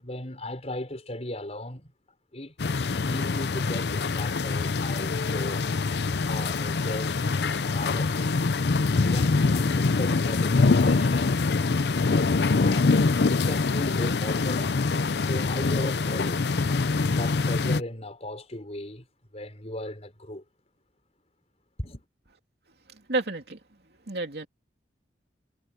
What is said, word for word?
When I try to study alone, it's easy to get distracted by phone or just random music. Even studying at a destination alone, it can feel very overwhelming. So how do you ever felt that pressure in a positive way when you are in a group? Definitely. That